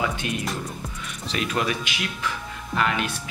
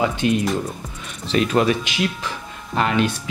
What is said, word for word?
forty euro. So it was a cheap and